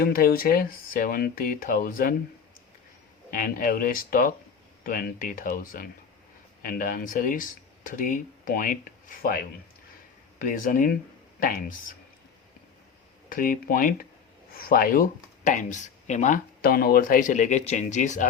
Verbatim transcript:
થયું છે seventy thousand and average stock twenty thousand and the answer is three point five. Present in times three point five times એમાં turn over થાય છે, એટલે કે changes આ